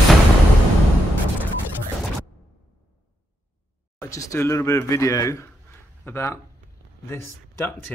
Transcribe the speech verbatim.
I just do a little bit of video about this ducting.